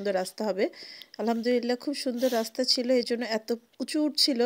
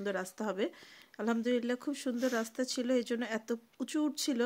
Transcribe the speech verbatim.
সুন্দর রাস্তা হবে। আলহামদুলিল্লাহ খুব সুন্দর রাস্তা ছিল, এই জন্য এত উঁচু উঠছিল